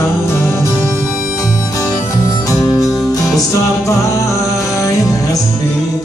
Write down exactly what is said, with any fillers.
Will stop by and ask me.